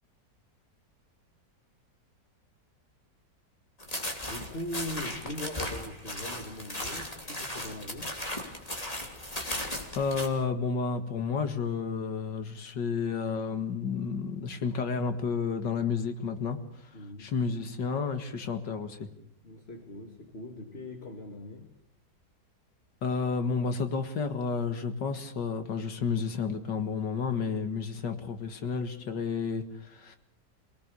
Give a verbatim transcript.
Euh, bon ben pour moi je je suis euh, je fais une carrière un peu dans la musique maintenant. Je suis musicien et je suis chanteur aussi. C'est cool, c'est cool. Depuis combien d'années? Euh, bon ben ça doit faire euh, je pense euh, ben, je suis musicien depuis un bon moment mais musicien professionnel je dirais